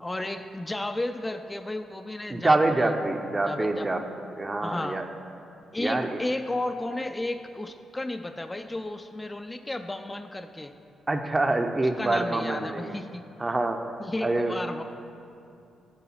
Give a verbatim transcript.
और एक जावेद करके भाई, वो भी नहीं, जावेद जाफरी, जावेद जावेद जाफरी, हाँ यार। हाँ। यार एक एक और कौन है, एक उसका नहीं पता भाई, जो उसमें रोल नहीं किया, बमन करके, अच्छा, एक उसका बार नाम नहीं याद मोहम्मद है ने, भाई। हाँ हाँ, एक अरे बार